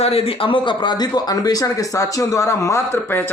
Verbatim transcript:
यदि अमुक अपराधी को अन्वेषण के साक्षियों द्वारा मात्र पहचान